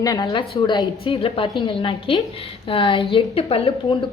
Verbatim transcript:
எண்ணெய் நல்லா சூடாகிடுச்சு. இதில் பார்த்தீங்கன்னாக்கி எட்டு பல் பூண்டு